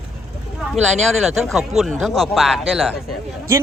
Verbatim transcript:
มีหลายแนวได้เหรอทั้งข้าวปุ้นทั้งข้าวปาดได้เหรอกิน